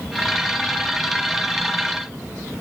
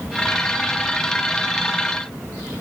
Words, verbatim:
(no speech)